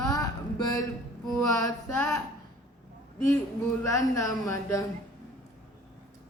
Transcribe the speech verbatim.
berpuasa di bulan Ramadan.